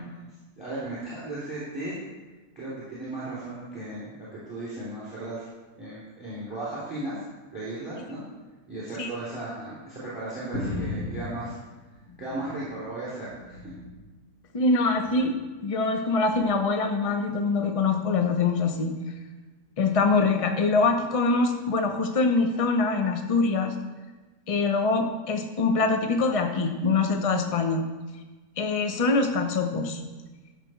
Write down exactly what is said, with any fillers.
Ay, me encanta ese tip. Creo que tiene más razón que lo que tú dices, ¿no? Hacerlas en, en rodajas finas, freírlas, ¿no? Y hacer toda Sí, esa, esa preparación, parece que queda más, queda más rico, lo voy a hacer. sí, no, así, yo es como lo hace mi abuela, mi madre y todo el mundo que conozco, las hacemos así. Está muy rica. Y luego aquí comemos, bueno, justo en mi zona, en Asturias, eh, luego es un plato típico de aquí, no es de toda España. Eh, son los cachopos.